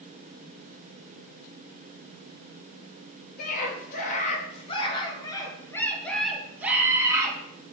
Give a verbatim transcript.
(no speech)